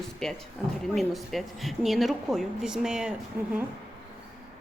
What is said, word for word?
п'ять, Антолін, мінус п'ять. Ні, не рукою. Візьми. Угу.